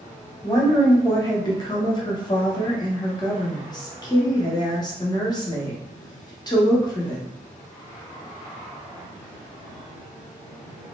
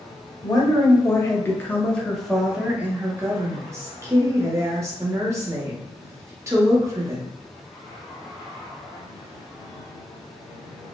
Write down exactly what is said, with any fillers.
Wondering what had become of her father and her governess, Kitty had asked the nursemaid to look for them.